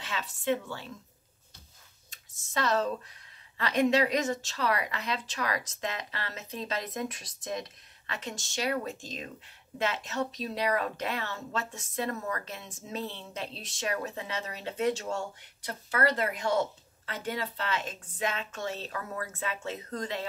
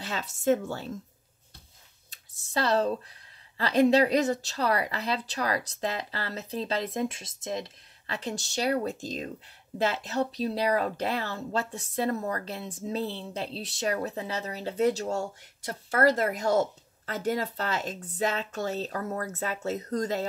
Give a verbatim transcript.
half sibling. So, uh, and there is a chart. I have charts that, um, if anybody's interested, I can share with you that help you narrow down what the centimorgans mean that you share with another individual to further help identify exactly or more exactly who they